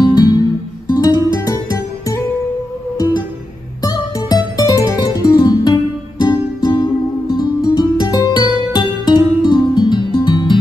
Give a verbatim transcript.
(no speech)